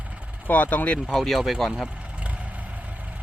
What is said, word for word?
ก็ต้องเล่นเผาเดียวไปก่อนครับ